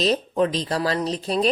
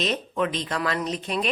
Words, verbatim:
ए और डी का मान लिखेंगे।